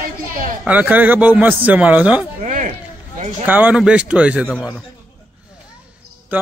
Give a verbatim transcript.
અને ખરેખર બહુ મસ્ત જમાડો છો, ખાવાનું બેસ્ટ હોય છે તમારો.